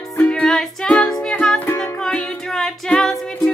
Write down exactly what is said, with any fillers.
Of your eyes, jealous of your house and the car you drive, jealous of your